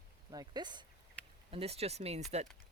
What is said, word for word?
like this. And this just means that